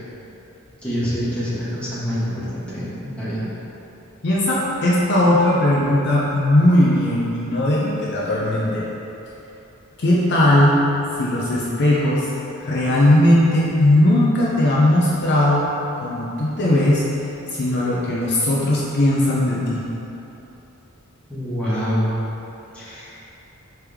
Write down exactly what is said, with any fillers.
que yo sé que es la cosa más importante en la vida. Piensa esta otra pregunta muy bien y no dejes que te atormente. ¿Qué tal si los espejos realmente nunca te han mostrado cómo tú te ves, sino lo que los otros piensan de ti? Wow.